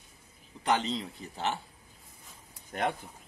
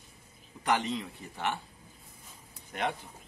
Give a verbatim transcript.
o talinho aqui, tá? Certo?